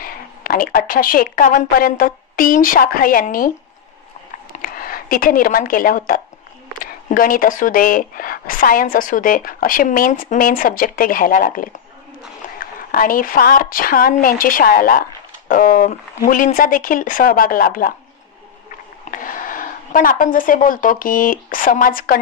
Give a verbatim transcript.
आणि अठराशे एक्कावन्न पर्यंत तीन शाखा यांनी तिथे निर्माण केल्या होतात. गणित असू दे, सायन्स असू दे, असे मेन मेन सब्जेक्ट ते घ्यायला लागलेत. आणि फार छान यांची शाळेला मुलींचा देखील सहभाग लाभला. पण आपण जसे बोलतो की समाज